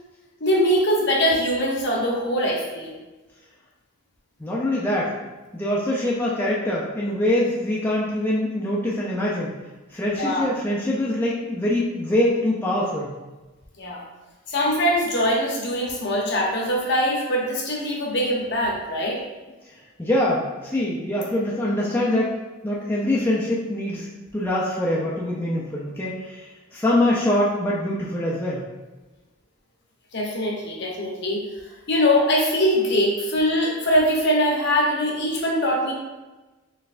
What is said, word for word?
They make us better humans on the whole, I feel. Not only that, they also shape our character in ways we can't even notice and imagine. Friendship, Yeah. friendship is like very way too powerful. Yeah. Some friends join us during small chapters of life, but they still leave a big impact, right? Yeah, see, you have to just understand that not every friendship needs to last forever to be meaningful. Okay, some are short but beautiful as well. Definitely, definitely. You know, I feel grateful for every friend I've had. You know, each one taught me